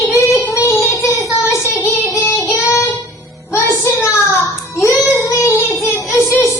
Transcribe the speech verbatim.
Büyük milletin savaşa girdiği gün başına yüz milletin üşüş